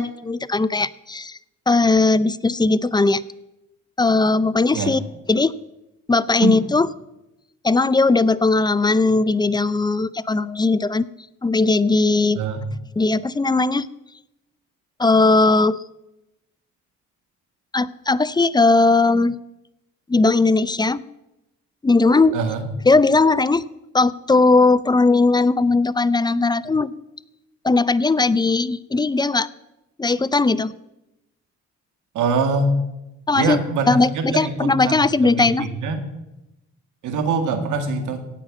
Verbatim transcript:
gitu kan kayak uh, diskusi gitu kan ya. Uh, pokoknya yeah. sih, jadi bapak ini tuh emang dia udah berpengalaman di bidang ekonomi gitu kan, sampai jadi yeah. di apa sih namanya? Uh, apa sih um, di Bank Indonesia. Dan cuman uh-huh. dia bilang katanya waktu perundingan pembentukan Danantara tuh pendapat dia nggak di, jadi dia nggak nggak ikutan gitu. Oh. Oh, iya, baca, baca pernah baca nggak sih berita itu? Itu aku nggak pernah sih itu.